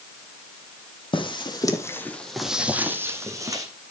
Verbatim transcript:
(no speech)